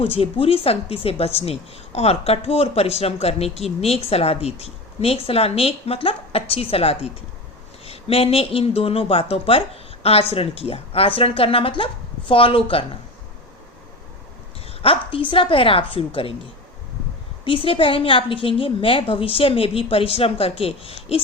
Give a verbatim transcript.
मुझे बुरी संगति से बचने और कठोर परिश्रम करने की नेक सलाह दी थी। नेक सलाह, नेक मतलब अच्छी सलाह दी थी। मैंने इन दोनों बातों पर आचरण किया। आचरण करना मतलब फॉलो करना। अब तीसरा पैरा आप शुरू करेंगे। तीसरे पैरे में आप लिखेंगे, मैं भविष्य में भी परिश्रम करके इस